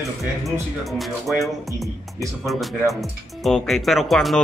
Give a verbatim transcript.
lo que es música con videojuegos y, y eso fue lo que creamos. Ok, pero cuando